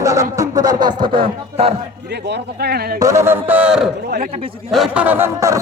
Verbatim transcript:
টিঙ্কুদার কাছ থেকে তার টুর্নামেন্টের এই টুর্নামেন্টের